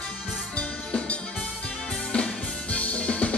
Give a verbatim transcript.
(no speech)